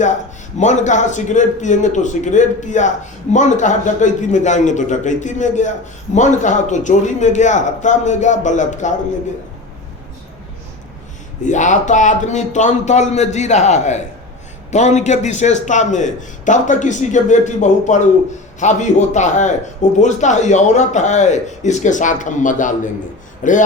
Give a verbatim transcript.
मन कहा सिगरेट पिएंगे तो सिगरेट पिया, मन कहा डकैती में जाएंगे तो डकैती में गया, मन कहा तो चोरी में गया, हत्या में गया, बलात्कार में गया। या तो आदमी तन तल में जी रहा है, तन के विशेषता में, तब तक किसी के बेटी बहू पर हावी होता है, वो बोलता है ये औरत है, इसके साथ हम मजा लेंगे।